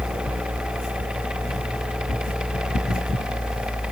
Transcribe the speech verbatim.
(no speech)